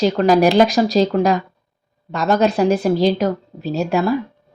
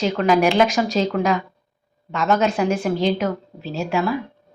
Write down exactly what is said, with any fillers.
చేయకుండా, నిర్లక్ష్యం చేయకుండా బాబాగారి సందేశం ఏంటో వినేద్దామా?